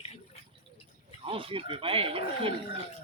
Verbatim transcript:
เอาขึ้นไปไปยังขึ้น